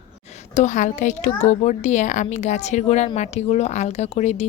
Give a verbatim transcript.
তো হালকা একটু গোবর দিয়ে আমি গাছের গোড়ার মাটিগুলো আলগা করে দিই।